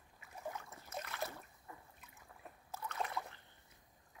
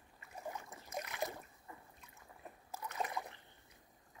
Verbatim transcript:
(no speech)